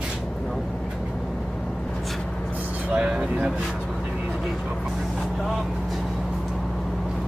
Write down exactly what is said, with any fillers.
No. I didn't have it.